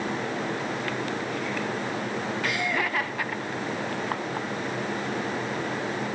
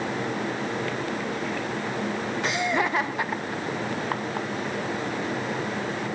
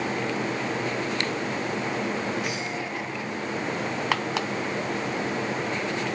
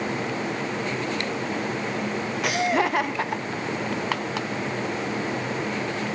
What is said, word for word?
(no speech)